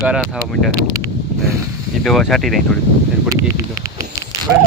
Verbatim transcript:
ગારા થવા માંડ્યા. એ દવા છાંટી દઈ થોડી પડી ગઈ તો